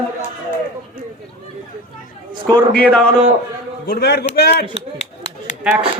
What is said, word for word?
score গিয়ে দাঁড়ালো good bat good bat একশো